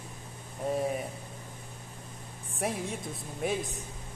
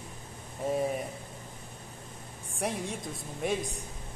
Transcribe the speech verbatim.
é, cem litros no mês,